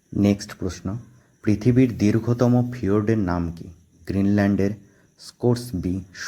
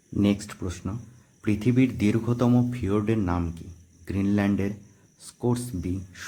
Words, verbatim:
Next প্রশ্ন, পৃথিবীর দীর্ঘতম ফিওর্ডের নাম কি? গ্রিনল্যান্ডের স্কোর্সবি